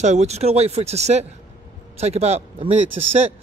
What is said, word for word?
So we're just going to wait for it to set. Take about a minute to set.